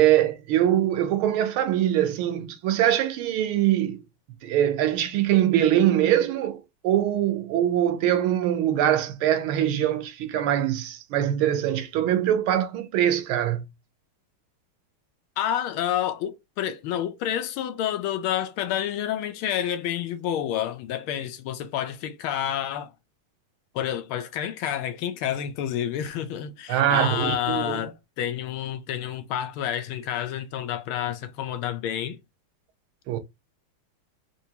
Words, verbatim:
Eu, eu vou com a minha família, assim. Você acha que é, a gente fica em Belém mesmo? Ou, ou tem algum lugar assim perto na região que fica mais, mais interessante? Que estou meio preocupado com o preço, cara. Ah, ah, o pre... Não, o preço do, do- da hospedagem geralmente é, ele é bem de boa. Depende se você pode ficar. Por exemplo, pode ficar em casa, aqui em casa, inclusive. Ah, boa. Ah, tem um, tem um quarto extra em casa, então dá pra se acomodar bem. Pô,